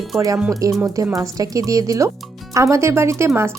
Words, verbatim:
এরপরে আম্মু এর মধ্যে মাছটাকে দিয়ে দিল। আমাদের বাড়িতে মাছ